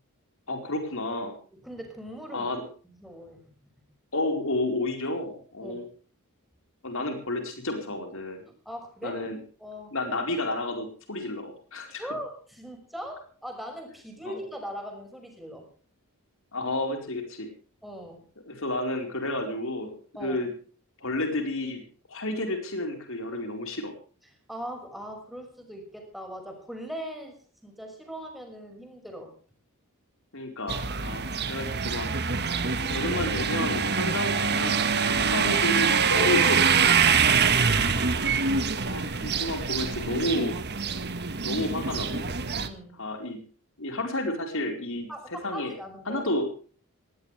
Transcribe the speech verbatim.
아, 그렇구나. 근데 동물은 왜 아, 무서워해? 어, 오, 오히려, 어. 어, 어, 나는 벌레 진짜 무서워하거든. 아, 그래? 나는, 어. 난 나비가 날아가도 소리 질러. 진짜? 아, 나는 비둘기가 어, 날아가면 소리 질러. 아, 그치, 그치. 어, 그래서 나는 그래가지고, 어. 그, 벌레들이 활개를 치는 그 여름이 너무 싫어. 아, 아, 그럴 수도 있겠다. 맞아. 벌레 진짜 싫어하면은 힘들어. 그러니까, 아, 그래가지고 막, 오랜만에 오면 항상 어, 음악 보면 진짜 너무, 너무 화가 나고, 응. 아, 이, 이 하루살이도 사실 이 화, 화까지 세상에 나는 거야? 하나도,